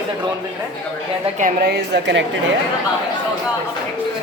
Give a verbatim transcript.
The drone will run. Yeah, the camera is uh, connected here.